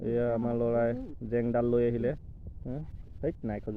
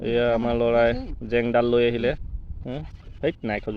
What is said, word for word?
এয়া আমাৰ লৰাই জেংডাল লৈ আহিলে। হেইত নাই